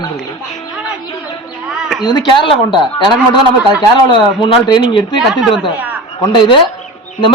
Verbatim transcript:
இது வந்து கேரளா கொண்டை. எனக்கு மட்டும் தான் நம்ம கேரளாவில் மூணு நாள் ட்ரைனிங் எடுத்து கற்றுட்டு வந்தேன் கொண்டை இது.